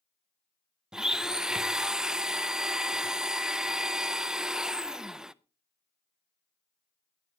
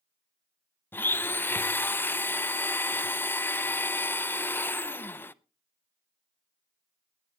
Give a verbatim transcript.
(no speech)